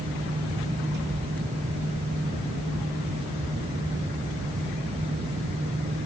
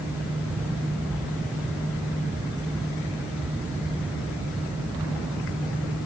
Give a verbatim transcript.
(no speech)